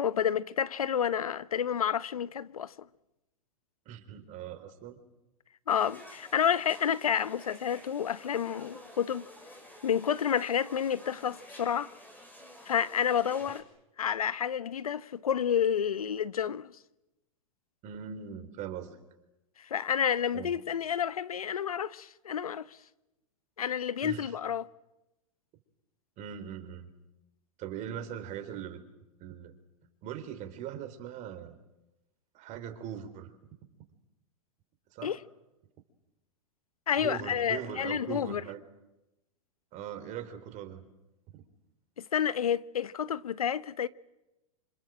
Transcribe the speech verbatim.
هو بدل الكتاب حلو انا تقريبا ما اعرفش مين كاتبه اصلا. اه اصلا. اه انا اول حاجه انا كمسلسلات وافلام وكتب من كتر ما الحاجات مني بتخلص بسرعه، فانا بدور على حاجه جديده في كل الجانرز. امم فاهم قصدك. فانا لما تيجي فاهم. تسالني انا بحب ايه، انا ما اعرفش انا ما اعرفش انا اللي بينزل بقراه. امم طب ايه مثلا الحاجات اللي بت... اللي... بقول لك إيه، كان في واحده اسمها حاجه كوفر، صح؟ ايه؟ ايوه، هوفر آه هوفر او الين كوفر هوفر. حاجه. اه ايه رايك في الكتب ده؟ استنى، هي الكتب بتاعتها تقريبا